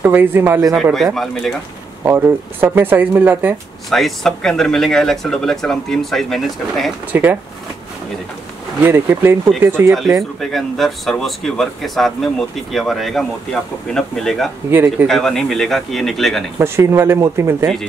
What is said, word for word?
तो वाइज ही माल लेना पड़ता है, माल मिलेगा। और सब में साइज मिल जाते हैं, साइज सबके अंदर मिलेंगे, एल एक्सएल डबल एक्सएल, हम तीन साइज मैनेज करते हैं। ठीक है, ये देखिए, ये देखिए प्लेन कुर्ते चाहिए, प्लेन रुपए के अंदर सर्वोस्की वर्क के साथ में मोती किया हुआ रहेगा, मोती आपको पिनअप मिलेगा, ये देखिए नहीं मिलेगा कि ये निकलेगा नहीं, मशीन वाले मोती मिलते हैं।